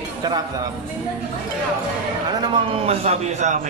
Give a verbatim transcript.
Charap, charap. Ano namang masasabi niyo sa